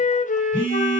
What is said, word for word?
(no speech)